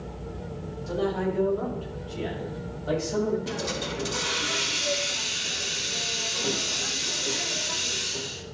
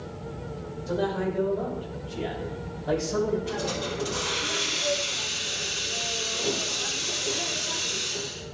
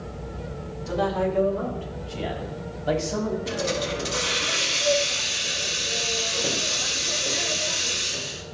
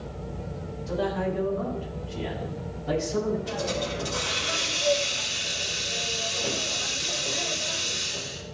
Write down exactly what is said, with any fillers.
So now how do you go about it? She added. Like someone...